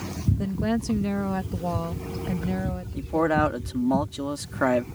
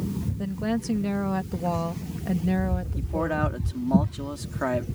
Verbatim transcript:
then glancing narrow at the wall and narrow at the... He poured out a tumultuous cry of